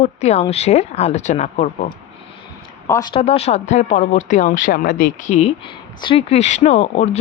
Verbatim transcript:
পরবর্তী অংশের আলোচনা করব। অষ্টাদশ অধ্যায়ের পরবর্তী অংশে আমরা দেখি শ্রীকৃষ্ণ অর্জুন